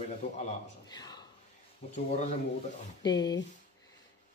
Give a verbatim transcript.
Vielä tuon alaosa. Mutta suora se muuten on. Niin.